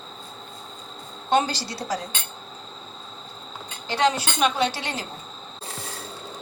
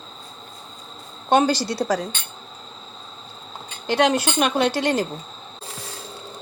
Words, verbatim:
কম বেশি দিতে পারেন। এটা আমি শুকনা খোলায় টেলে নেব।